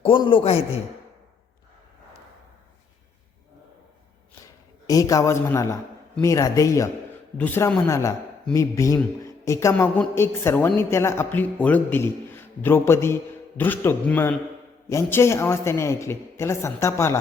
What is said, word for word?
कोण लोक आहेत हे? एक आवाज म्हणाला, मी राधेय. दुसरा म्हणाला, मी भीम. एकामागून एक सर्वांनी त्याला आपली ओळख दिली. द्रौपदी, धृष्टद्युम्न यांचेही आवाज त्याने ऐकले. त्याला संताप आला.